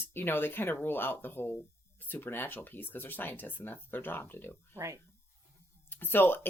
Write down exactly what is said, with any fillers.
you know, they kind of rule out the whole supernatural piece because they're scientists and that's their job to do. Right. So